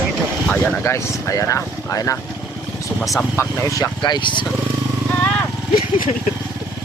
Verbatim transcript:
Ayan na guys, ayan na, ayan na. Sumasampak na yung shock guys.